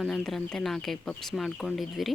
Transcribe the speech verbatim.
ನಂತರ ಅಂತೆ ನಾ ಕೇಕ್ ಪಪ್ಸ್ ಮಾಡ್ಕೊಂಡಿದ್ವಿ ರೀ.